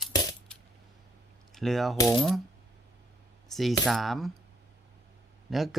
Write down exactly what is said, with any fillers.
เรือหงส์สี่สามเนื้อ